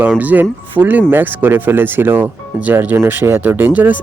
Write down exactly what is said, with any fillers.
pound gen fully max করে ফেলেছিল, যার জন্য সে এত ডেঞ্জারাস